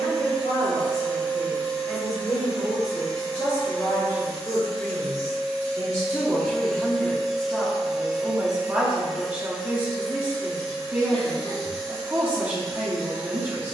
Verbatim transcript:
Country flowers are here, and his green orchards just arrived with good trees. There's two or three hundred stuck, and it's almost frightened which our host is listed. Of course I should pay you all interest.